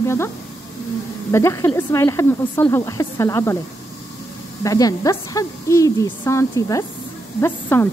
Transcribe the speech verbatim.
بيضة بدخل اصبعي لحد ما اوصلها واحس هالعضله، بعدين بسحب ايدي سنتي بس بس سنتي